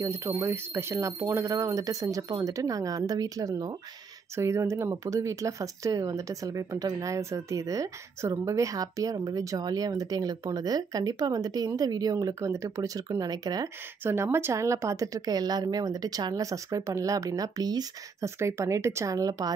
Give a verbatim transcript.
வந்துட்டு ரொம்பவே ஸ்பெஷல். நான் போன தடவை வந்துட்டு செஞ்சப்போ வந்துட்டு நாங்கள் அந்த வீட்டில் இருந்தோம். ஸோ இது வந்து நம்ம புது வீட்டில் ஃபஸ்ட்டு வந்துட்டு செலிப்ரேட் பண்ணுற விநாயகர் சதுர்த்தி இது. ஸோ ரொம்பவே ஹாப்பியாக ரொம்பவே ஜாலியாக வந்துட்டு எங்களுக்கு போனது. கண்டிப்பாக வந்துட்டு இந்த வீடியோ உங்களுக்கு வந்துட்டு பிடிச்சிருக்குன்னு நினைக்கிறேன். ஸோ நம்ம சேனலை பார்த்துட்ருக்க எல்லாருமே வந்துட்டு சேனலை சப்ஸ்கிரைப் பண்ணல அப்படின்னா ப்ளீஸ் சப்ஸ்கிரைப் பண்ணிவிட்டு சேனலை பாருங்கள்.